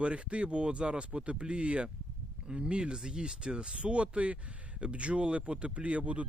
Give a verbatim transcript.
берегти, бо от зараз потепліє, міль з'їсть соти, бджоли потепліє, будуть